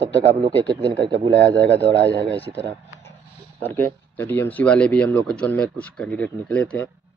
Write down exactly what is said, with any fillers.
तब तक आप लोग को एक एक दिन करके बुलाया जाएगा, दौड़ाया जाएगा इसी तरह करके। तो डीएमसी वाले भी हम लोग के जोन में कुछ कैंडिडेट निकले थे,